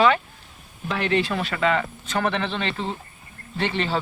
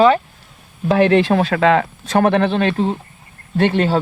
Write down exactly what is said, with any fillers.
হয় বাইরে এই সমস্যাটা সমাধানের জন্য একটু দেখলেই হবে।